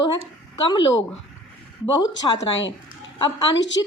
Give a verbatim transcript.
है कम लोग, बहुत छात्राएं। अब अनिश्चित